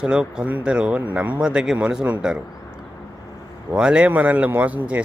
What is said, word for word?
అసలు కొందరు నమ్మదగి మనుషులు ఉంటారు. వాళ్ళే మనల్ని మోసం చేసి